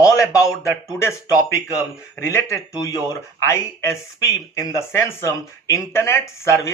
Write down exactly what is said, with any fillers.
all about the today's topic um, related to your I S P in the sense um, Internet Service